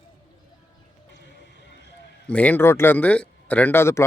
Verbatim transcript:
main ரோட்லேருந்து ரெண்டாவது plot